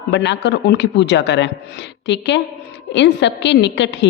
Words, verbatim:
बनाकर उनकी पूजा करें। ठीक है, इन सब के निकट ही